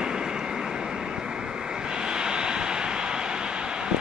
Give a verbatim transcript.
(no speech)